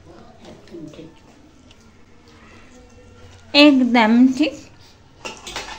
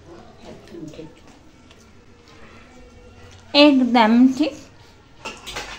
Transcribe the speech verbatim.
एकदम ठीक।